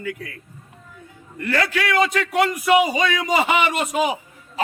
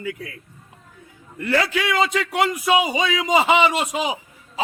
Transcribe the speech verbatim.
লেখি অচি কংস হই মহারস